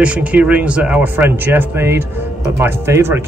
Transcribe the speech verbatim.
Key rings that our friend Jeff made, but my favorite